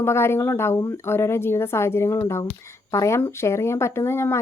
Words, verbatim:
കുടുംബകാര്യങ്ങളുണ്ടാവും, ഓരോരോ ജീവിത സാഹചര്യങ്ങളുണ്ടാവും. പറയാൻ ഷെയർ ചെയ്യാൻ പറ്റുന്നത് ഞാൻ